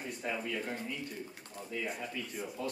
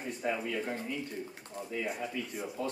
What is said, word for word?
that we are going into, uh, they are happy to post